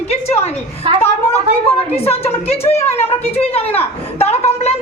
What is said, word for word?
কিচ্ছু হয়নি, তারপরে কি করে কিছু হচ্ছে কিছুই হয়নি, আমরা কিছুই জানি না। তারা কমপ্লেন